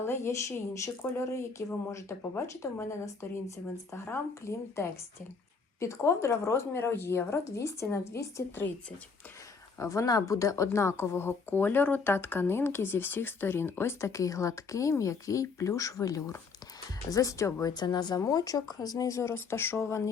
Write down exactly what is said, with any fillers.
Але є ще інші кольори, які ви можете побачити у мене на сторінці в інстаграм Клім Текстиль. Підковдра в розмірі євро двісті на двісті тридцять. Вона буде однакового кольору та тканинки зі всіх сторін. Ось такий гладкий, м'який плюш-велюр. Застьобується на замочок, знизу розташований.